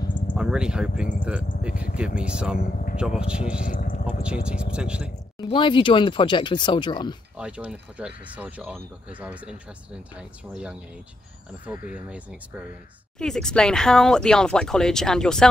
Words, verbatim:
I'm really hoping that it could give me some job opportunities, opportunities potentially. Why have you joined the project with Soldier On? I joined the project with Soldier On because I was interested in tanks from a young age and I thought it would be an amazing experience. Please explain how the Isle of Wight College and yourself